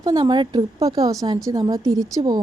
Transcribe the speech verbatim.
അപ്പോൾ നമ്മുടെ ട്രിപ്പൊക്കെ അവസാനിച്ച് നമ്മൾ തിരിച്ചു പോകും